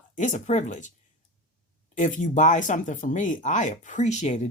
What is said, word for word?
It's a privilege. If you buy something from me, I appreciate it.